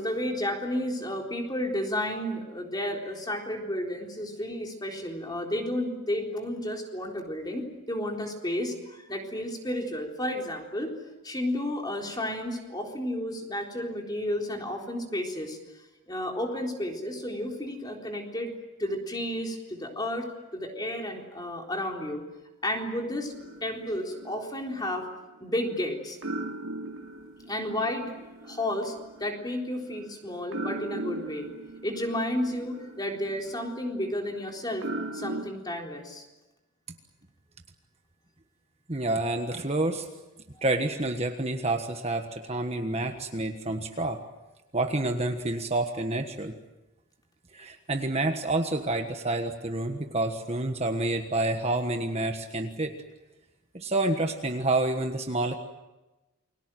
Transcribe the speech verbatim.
The way Japanese uh, people designed uh, their uh, sacred buildings is really special. Uh, they don't they don't just want a building; they want a space that feels spiritual. For example, Shinto uh, shrines often use natural materials and often spaces, uh, open spaces, so you feel uh, connected to the trees, to the earth, to the air, and uh, around you. And Buddhist temples often have big gates and wide halls that make you feel small but in a good way. It reminds you that there is something bigger than yourself, something timeless. Yeah, and the floors? Traditional Japanese houses have tatami mats made from straw. Walking on them feels soft and natural. And the mats also guide the size of the room because rooms are made by how many mats can fit. It's so interesting how even the smallest